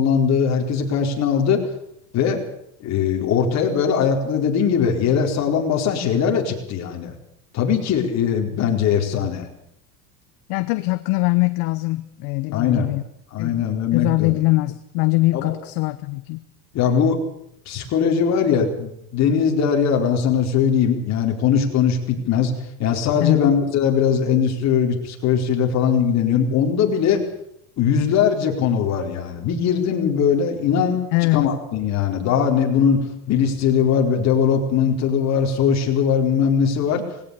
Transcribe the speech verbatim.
kullandı, herkesi karşına aldı ve e, ortaya böyle ayaklı dediğin gibi yere sağlam basan şeylerle çıktı yani. Tabii ki e, bence efsane. Yani tabii ki hakkını vermek lazım. E, dediğim Aynen. gibi. Aynen. E, Göz ardı edilemez. Bence büyük Ama, katkısı var tabii ki. Ya bu psikoloji var ya, deniz derya, ben sana söyleyeyim yani, konuş konuş bitmez. Yani sadece evet. ben mesela biraz endüstri örgüt psikolojisiyle falan ilgileniyorum. Onda bile yüzlerce konu var yani. Bir girdim böyle, inan evet. çıkamadın yani. Daha ne bunun bilişseli var, developmental'ı var, social'ı var, bilmem nesi var.